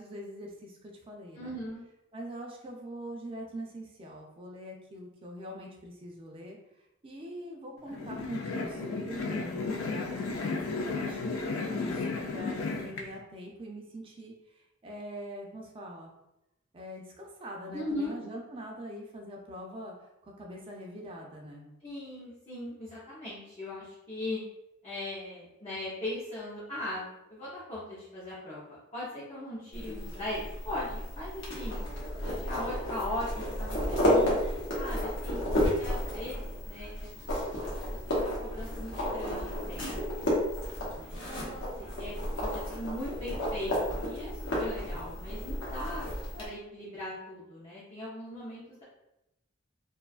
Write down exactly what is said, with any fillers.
os dois exercícios que eu te falei, né? Uhum. Mas eu acho que eu vou direto no essencial. Vou ler aquilo que eu realmente preciso ler e vou contar com Deus para ganhar tempo e me sentir, é, como se fala, é, descansada, né? Também não Uhum. adianta nada aí fazer a prova com a cabeça revirada, né? Sim, sim, exatamente. Eu acho que, eh, né, pensando: "Ah, eu vou dar conta de fazer a prova. Pode ser que eu não tire uns dez? Pode, mas assim, se eu tirar oito tá ótimo, tá bom". Sabe, assim, porque às vezes, né, a cobrança muito grande sempre, né, porque podia ser muito bem feito e é super legal, mas não dá para equilibrar tudo, né. Tem alguns momentos